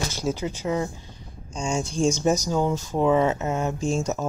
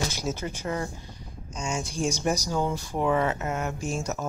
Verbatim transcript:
Literature, and he is best known for uh, being the